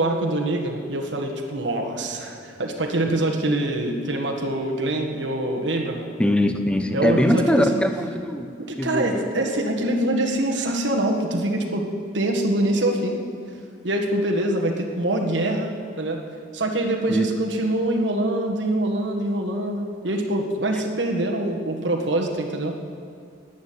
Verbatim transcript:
Quando o Negan, e eu falei, tipo, nossa. É, tipo, aquele episódio que ele, que ele matou o Glenn e o Abraham. Sim, sim, sim. É É um bem mais episódio que, pesado que a assim, morte do, que, do cara, Joel. é, é assim, aquele episódio é sensacional, que tu fica, tipo, tenso do início ao fim. E aí, tipo, beleza, vai ter mó guerra, tá ligado? Só que aí depois disso Isso. continua enrolando, enrolando, enrolando. E aí, tipo, vai se perdendo o, o propósito, entendeu?